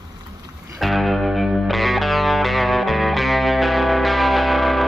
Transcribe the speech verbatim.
(no speech)